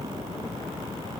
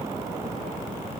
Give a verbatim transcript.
(no speech)